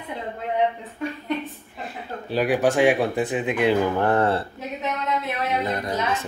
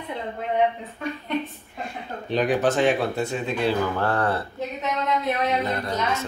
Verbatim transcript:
Se los voy a dar después. Lo que pasa y acontece es de que mi mamá... Yo que tengo una amiga muy bien clara.